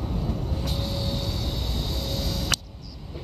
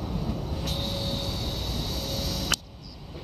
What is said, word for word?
(no speech)